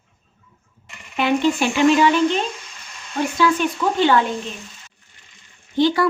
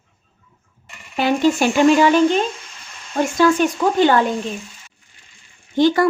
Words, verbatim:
Pan के centre में डालेंगे और इस तरह से इसको फैला लेंगे। ये काम